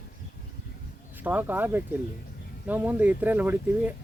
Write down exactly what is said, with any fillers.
Stock ಆಗಬೇಕಿಲ್ಲಿ. ನಾವು ಮುಂದೆ ಇತ್ರೆಯಲ್ಲಿ ಹೊಡಿತೀವಿ.